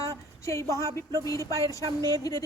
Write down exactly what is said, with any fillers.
সেই মহাবিপ্লবীর পায়ের সামনে ধীরে